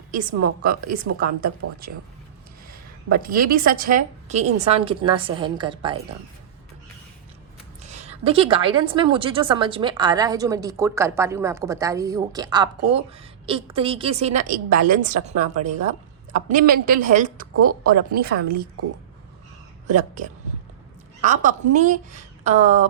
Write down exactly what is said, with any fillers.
इस मौका इस मुकाम तक पहुँचे हो। बट ये भी सच है कि इंसान कितना सहन कर पाएगा। देखिए, गाइडेंस में मुझे जो समझ में आ रहा है, जो मैं डिकोड कर पा रही हूँ, मैं आपको बता रही हूँ कि आपको एक तरीके से ना एक बैलेंस रखना पड़ेगा अपने मेंटल हेल्थ को और अपनी फैमिली को रख के। आप अपने आ,